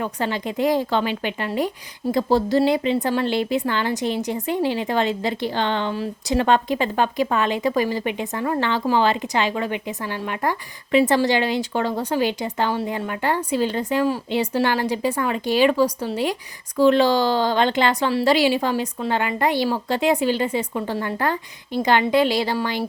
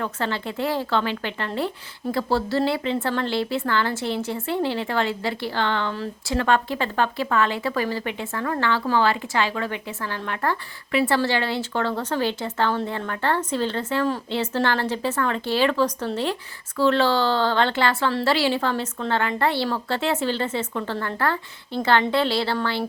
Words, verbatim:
ఒకసారి నాకైతే కామెంట్ పెట్టండి. ఇంకా పొద్దున్నే ప్రిన్స్ అమ్మని లేపి స్నానం చేయించేసి నేనైతే వాళ్ళిద్దరికి చిన్న పాపకి పెద్ద పాపకి పాలైతే పొయ్యి మీద పెట్టేశాను. నాకు మా వారికి ఛాయ్ కూడా పెట్టేశాను అనమాట. ప్రిన్స్ అమ్మ జడ వేయించుకోవడం కోసం వెయిట్ చేస్తూ ఉంది అనమాట. సివిల్ డ్రెస్ ఏం వేస్తున్నానని చెప్పేసి ఆవిడకి ఏడుపు వస్తుంది. స్కూల్లో వాళ్ళ క్లాస్లో అందరూ యూనిఫామ్ వేసుకున్నారంట, ఈ మొక్కతే సివిల్ డ్రెస్ వేసుకుంటుందంట. ఇంకా అంటే లేదమ్మా